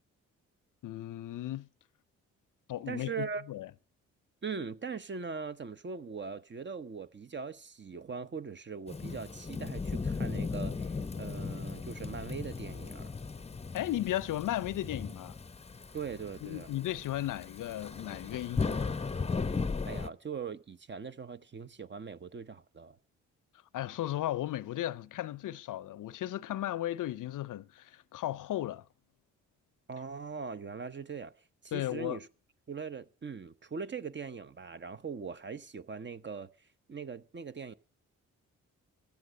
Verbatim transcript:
嗯，哦，我没听但是说过哎。嗯，但是呢，怎么说？我觉得我比较喜欢，或者是我比较期待去看那个，呃，就是漫威的电影儿。哎，你比较喜欢漫威的电影吗？对对对，你你最喜欢哪一个哪一个英雄啊？哎呀，就是以前的时候挺喜欢美国队长的。哎呀，说实话，我美国队长是看的最少的。我其实看漫威都已经是很靠后了。哦，原来是这样。其对，我，实你说除了这，嗯，除了这个电影吧，然后我还喜欢那个那个那个电影。